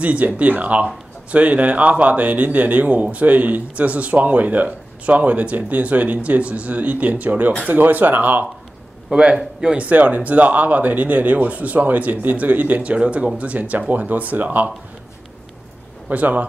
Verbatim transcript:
自己检定了哈，所以呢，阿尔法等于 零点零五，所以这是双维的，双维的检定，所以临界值是 一点九六，这个会算了哈，会不会？用 Excel 你们知道阿尔法等于 零点零五是双维检定，这个 一点九六，这个我们之前讲过很多次了哈，会算吗？